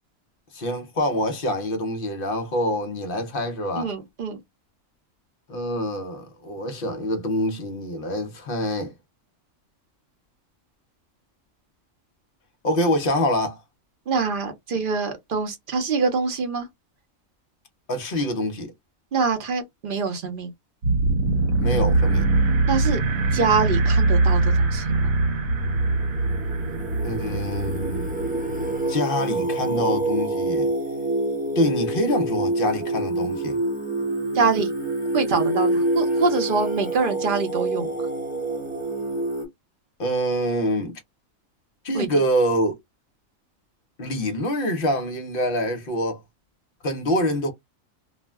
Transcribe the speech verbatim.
行，换我想一个东西，然后你来猜是吧？嗯嗯，嗯，我想一个东西，你来猜。OK，我想好了，那这个东西它是一个东西吗？啊，是一个东西，那它没有生命，没有生命。那是家里看得到的东西吗？嗯，家里看到的东西，对，你可以这样说，家里看到的东西。家里会找得到它，或或者说每个人家里都有吗？嗯，这不一定。个理论上应该来说，很多人都